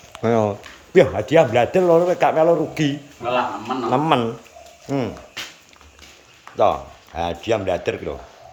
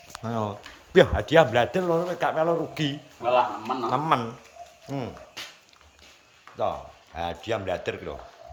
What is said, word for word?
Oh, piye hadiah bladel lho gak melu rugi. Nemen. Hmm. Toh, hadiah bladel lho.